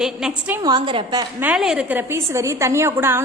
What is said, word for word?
next time வாங்குறப்ப மேலே இருக்கிற பீஸ் வரி தனியாக கூட